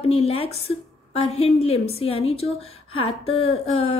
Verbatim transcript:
अपनी लेग्स और hind limbs यानी जो हाथ